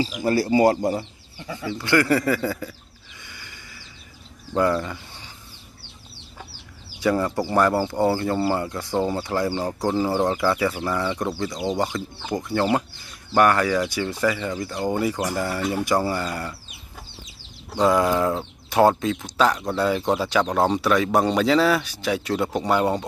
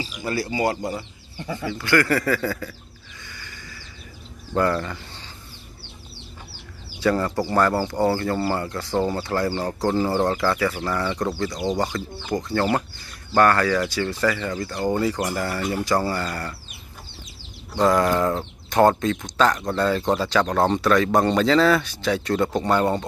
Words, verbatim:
มาเลี้ยหมดบ่เนาะบ่จังปกไม้บางปองขยมมากระโซมาทลายมันเอาคนรอการเทศนากรุ๊ปวิดีโอว่าพวกขยมอ่ะบ้าให้ชีวิตเสวิดีโอนี่ก่อนนะยมจองอ่าทอดปีพุตะก็ได้ก็จะจับอารมณ์ไตรบังแบบนี้นะใจจุดปกไม้บาง